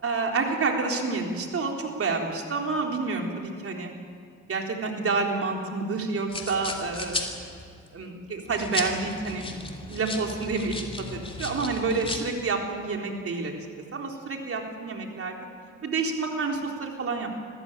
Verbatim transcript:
Eee, erkek arkadaşım yemişti, o çok beğenmişti ama bilmiyorum tabii ki, hani, gerçekten ideal bir mantı mıdır yoksa, eee, ımm, sadece beğendiğim, hani, laf olsun diye mi içli patatesi ama, hani, böyle sürekli yaptığım bir yemek değil açıkçası ama sürekli yaptığım yemeklerde böyle değişik makarna sosları falan yapmayı